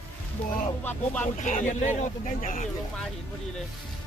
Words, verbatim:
บ่มาผมมาเขียนเลยเราจะได้อย่างลงมาเห็นพอดีเลย